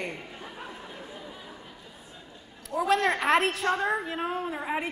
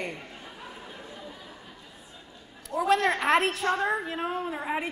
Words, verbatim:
Or when they're at each other, you know, when they're at each